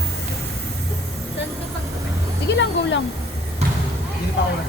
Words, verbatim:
Sige lang, go lang. Hindi pa ako lang.